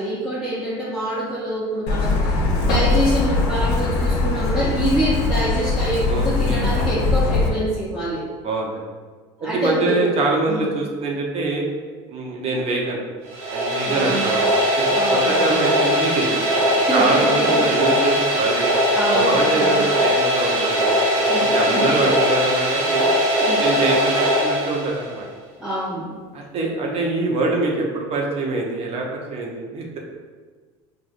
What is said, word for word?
ఇంకోటి ఏంటంటే వాడుకలో ఇప్పుడు మనం డైజెషన్ పరంగా చూసుకున్నా కూడా ఈజీ డైజెస్ట్ అయ్యే ఫుడ్ తినడానికి ఎక్కువ ప్రిఫరెన్స్ ఇవ్వాలి. బావుంది. అయితే ఈ అంటే మధ్య ఇప్పుడు నేను చాలా మందిలో హ్మ్. చూస్తుందేంటంటే హ్మ్. నేను వేగన్, నేను వీగన్ అంటారు. నెక్స్ట్ కొత్తగా నేను హెల్తీ లివింగ్. చాలా మంది ఎన్నో చేసి అదే అవును. అలవాటైనటువంటి డైట్‌లో ఉంటున్నారు. అంటే అందరూ నిజమే. అంటున్నారు కాబట్టి హ్మ్. నేను చేయకుండా అన్నట్టు ఉంటారనమాట. అవును. అంటే అంటే ఈ వర్డ్ మీకెప్పుడు పరిచయమైంది? ఎలా పరిచయమైంది? మీరు